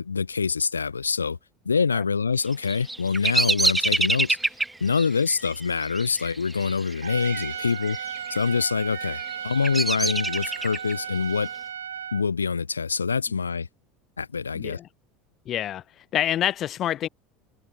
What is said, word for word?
the case established. So then I realized, okay, well now when I'm taking notes, none of this stuff matters. Like we're going over the names and people. So I'm just like, okay, I'm only writing with purpose and what will be on the test. So that's my habit, I guess. Yeah. Yeah. That, and that's a smart thing